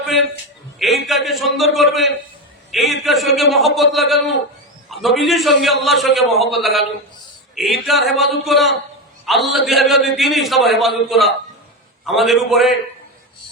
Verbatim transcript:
ঈদগাহকে সুন্দর করবেন, ঈদগাহের সঙ্গে মহব্বত লাগানো, নবীজির সঙ্গে আল্লাহর সঙ্গে মহব্বত লাগানো, ঈদগাহ হেফাজত করা, আল্লাহ দিন ইসলাম হেফাজত করা। আমাদের উপরে